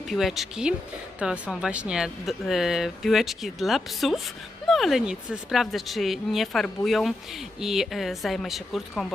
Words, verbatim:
piłeczki. To są właśnie d, y, piłeczki dla psów. No ale nic, sprawdzę, czy nie farbują i y, zajmę się kurtką, bo